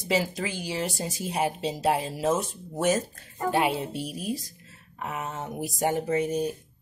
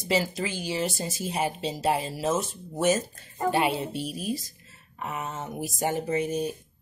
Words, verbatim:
It's been three years since he had been diagnosed with diabetes. Um, we celebrated